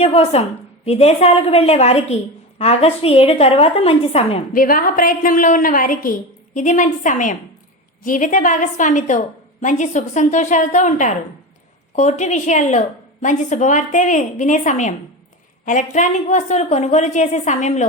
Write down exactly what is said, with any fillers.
విద్య కోసం విదేశాలకు వెళ్లే వారికి ఆగస్టు ఏడు తర్వాత మంచి సమయం. వివాహ ప్రయత్నంలో ఉన్న వారికి ఇది మంచి సమయం. జీవిత భాగస్వామితో మంచి సుఖ సంతోషాలతో ఉంటారు. కోర్టు విషయాల్లో మంచి శుభవార్తే వినే సమయం. ఎలక్ట్రానిక్ వస్తువులు కొనుగోలు చేసే సమయంలో